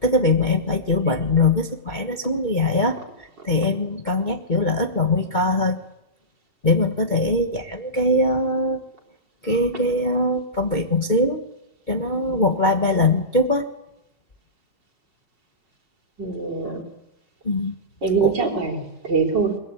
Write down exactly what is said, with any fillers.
Tức cái việc mà em phải chữa bệnh rồi cái sức khỏe nó xuống như vậy á, thì em cân nhắc giữa lợi ích và nguy cơ thôi, để mình có thể giảm cái cái cái công việc một xíu cho nó work life balance một chút á. Ừ. Ừ. Em nghĩ chắc phải thế thôi.